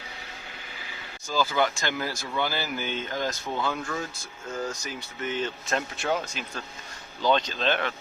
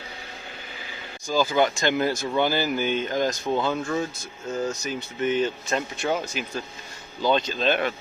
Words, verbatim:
So after about ten minutes of running, the L S four hundred uh, seems to be at temperature. It seems to like it there.